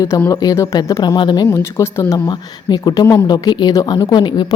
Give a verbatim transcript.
జీవితంలో ఏదో పెద్ద ప్రమాదమే ముంచుకొస్తుందమ్మా. మీ కుటుంబంలోకి ఏదో అనుకోని విప